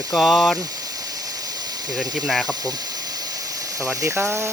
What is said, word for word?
ก่อนเจอกันคลิปหน้าครับผมสวัสดีครับ